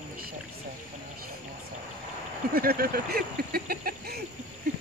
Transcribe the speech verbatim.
When you shut yourself, when I shut myself.